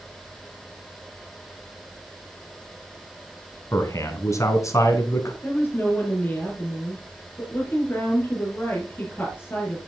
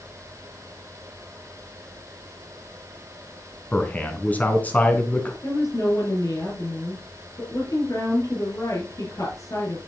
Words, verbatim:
Her hand was outside of the... There was no one in the avenue, but looking round to the right, he caught sight of